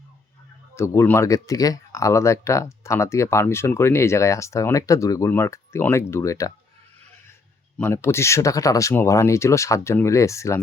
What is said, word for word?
তো গুলমার্গের থেকে আলাদা একটা থানা থেকে পারমিশন করে নিয়ে এই জায়গায় আসতে হয়, অনেকটা দূরে, গুলমার্গ থেকে অনেক দূরে এটা। মানে পঁচিশশো টাকা টাটা সুমো ভাড়া নিয়েছিল, সাতজন মিলে এসেছিলাম।